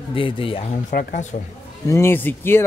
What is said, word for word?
Desde ya es un fracaso. Ni siquiera